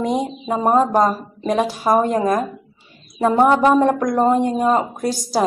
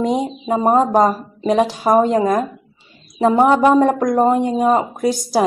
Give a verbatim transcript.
mi nama ba melat hau yanga nama ba melapulong yanga Kristen